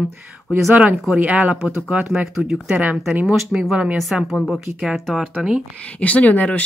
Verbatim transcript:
hogy az aranykori állapotokat meg tudjuk teremteni. Most még valamilyen szempontból ki kell tartani, és nagyon erős